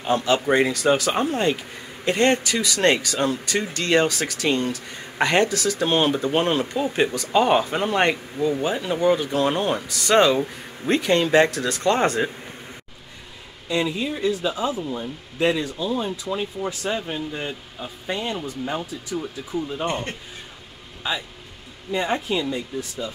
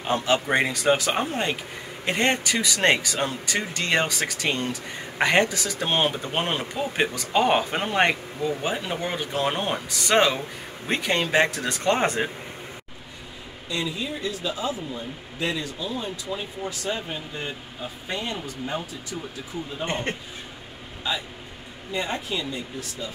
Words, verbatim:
um, upgrading stuff. So I'm like, it had two snakes, um, two D L sixteens. I had the system on, but the one on the pulpit was off. And I'm like, well, what in the world is going on? So we came back to this closet, and here is the other one that is on twenty-four seven that a fan was mounted to it to cool it off. I, man, I can't make this stuff